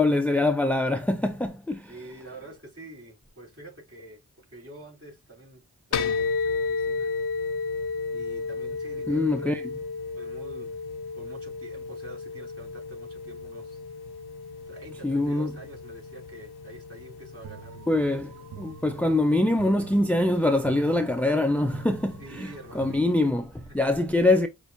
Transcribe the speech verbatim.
Le sería la palabra. Y la verdad es que sí, pues fíjate que, porque yo antes también tengo medicina y también sí, dije, mm, ok. Pues muy, por mucho tiempo, o sea, si tienes que aventarte mucho tiempo, unos treinta, sí, treinta y dos años, me decía que ahí está, ahí empiezo a ganar. Pues, pues cuando mínimo unos quince años para salir de la carrera, ¿no? Sí, con mínimo. Ya si quieres